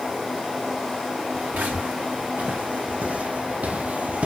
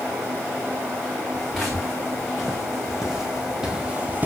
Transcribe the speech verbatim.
(no speech)